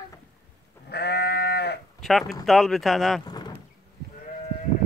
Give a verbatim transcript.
Çak bir dal bir tane.